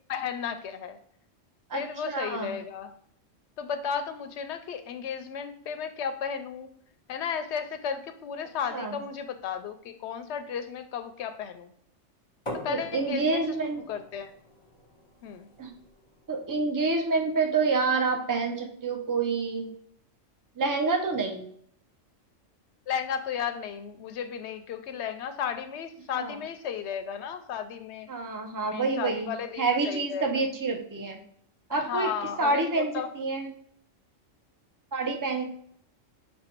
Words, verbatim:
पहनना क्या है, फिर वो अच्छा। सही रहेगा। तो बता तो मुझे ना कि एंगेजमेंट पे मैं क्या पहनूं, है ना, ऐसे ऐसे करके पूरे अच्छा, शादी का मुझे बता दो कि कौन सा ड्रेस मैं कब क्या पहनूं। तो तो पहले एंगेजमेंट से शुरू एंगेजमेंट करते हैं। हम्म। तो एंगेजमेंट पे तो यार आप पहन सकते हो कोई लहंगा तो नहीं। लहंगा तो यार नहीं, मुझे भी नहीं, क्योंकि लहंगा साड़ी में ही, शादी में ही हाँ सही रहेगा ना, शादी में हाँ हाँ, मेन वही शादी वही वाले दिन ही हैवी सही चीज तभी रहेगा। अच्छी लगती है। आप कोई हाँ, अभी साड़ी पहन छोटा। सकती हैं। साड़ी पहन